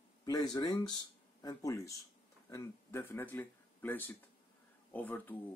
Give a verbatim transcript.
place rings and pulleys, and definitely place it over to